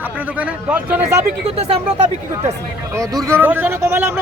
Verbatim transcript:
আপনার দোকানে দশ জনে যা বিক্রি করতেছে আমরা তা বিক্রি করতেছি। ও দূর দূরান্তে কমালে আমরা